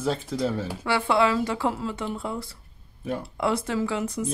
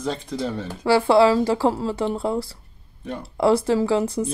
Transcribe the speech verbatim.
Sekte der Welt. Weil vor allem, da kommt man dann raus. Ja. Aus dem ganzen